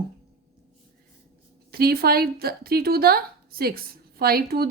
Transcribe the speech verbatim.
three five the, three to the six, five to